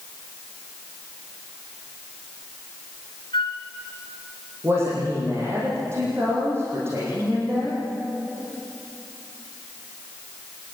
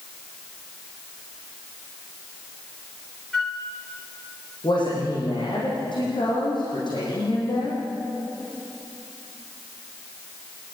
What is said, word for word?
Wasn't he mad at the two fellows for taking him there?